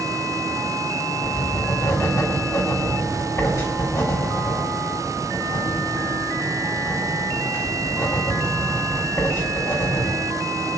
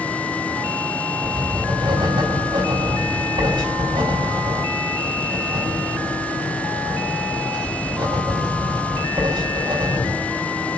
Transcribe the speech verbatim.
(no speech)